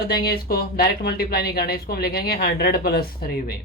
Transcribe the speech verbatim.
देंगे इसको, direct multiply नहीं करना, इसको हम लिखेंगे हंड्रेड प्लस थ्री में।